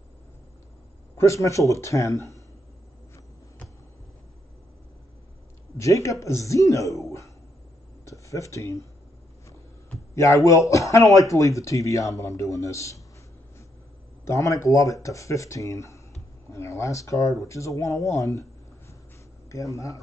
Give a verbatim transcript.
Chris Mitchell to ten. Jacob Zeno to fifteen. Yeah, I will. I don't like to leave the T V on when I'm doing this. Dominic Lovett to fifteen. And our last card, which is a one oh one. Again, not